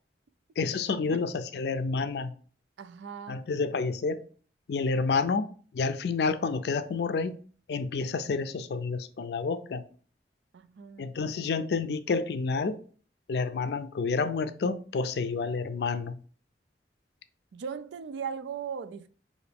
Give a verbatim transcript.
Esos sonidos los hacía la hermana Ajá. antes de fallecer, y el hermano, ya al final, cuando queda como rey, empieza a hacer esos sonidos con la boca. Ajá. Entonces yo entendí que al final, la hermana, aunque hubiera muerto, poseía al hermano. Yo entendí algo dif-